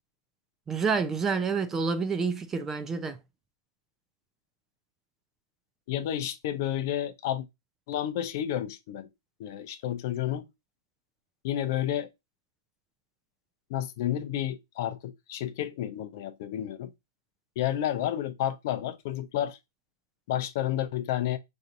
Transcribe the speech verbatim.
Güzel, güzel. Evet, olabilir. İyi fikir bence de. Ya da işte böyle ablamda şeyi görmüştüm ben. Ee, işte o çocuğunu yine böyle nasıl denir bir artık şirket mi bunu yapıyor bilmiyorum. Yerler var böyle parklar var. Çocuklar başlarında bir tane